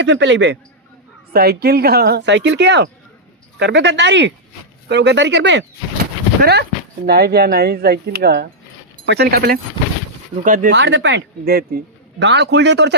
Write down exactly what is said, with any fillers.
में पहले बे साइकिल का साइकिल क्या करबे गद्दारी करो गद्दारी करबे करे नहीं भैया नहीं साइकिल का पैसा निकाल पहले रुका दे मार दे पैंट देती गाड़ खुल जाए तो